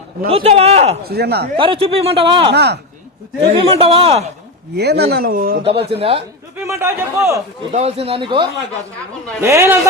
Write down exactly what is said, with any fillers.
చూస్తావా సరే చూపించమంటావా చూపించమంటావా ఏందన్నా నువ్వు చూపించమంటావా చెప్పు చూపించవలసిందా నీకు